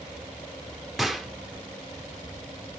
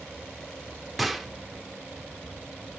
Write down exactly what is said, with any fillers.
(no speech)